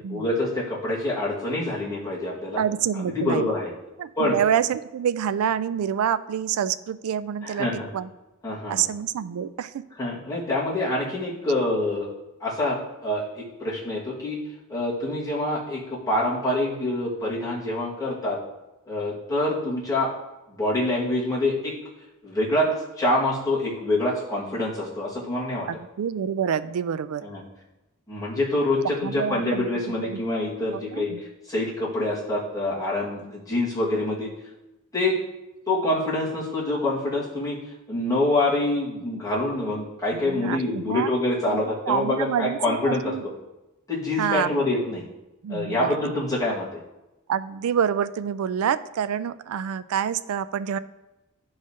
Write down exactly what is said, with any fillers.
उगाचच त्या कपड्याची अडचणही झाली नाही पाहिजे आपल्याला. अडचण अगदी नको बरोबर आहे. व्हायला. पण थोड्या वेळासाठी तुम्ही घाला आणि मिरवा आपली संस्कृती आहे म्हणून त्याला हां, हां. टिकवा, हां, हां, हां. असं मी सांगेल. हां, नाही त्यामध्ये आणखीन एक अ, असा अ, एक प्रश्न येतो, की अ, तुम्ही जेव्हा एक पारंपरिक अ, परिधान जेव्हा करतात, अ, तर तुमच्या बॉडी लँग्वेजमध्ये एक वेगळाच चार्म असतो, एक वेगळाच कॉन्फिडन्स असतो, असं तुम्हाला नाही वाटत? अगदी बरोबर, अगदी बरोबर. हां. म्हणजे तो रोजच्या तुमच्या चहाला पंजाबी ड्रेसमध्ये पद्धतीने किंवा इतर जे काही सैल कपडे असतात, अ, आराम जीन्स वगैरेमध्ये, ते तो कॉन्फिडन्स नसतो, जो कॉन्फिडन्स तुम्ही नऊवारी घालून काही-काही मुली बुलेट वगैरे चालवतात, तेव्हा बघा काय कॉन्फिडन्स असतो. ते जीन्स हां. पॅन्टमध्ये येत नाही. अ, याबद्दल तुमचं काय मत आहे? अगदी बरोबर तुम्ही बोललात. कारण अ, काय असतं आपण जेव्हा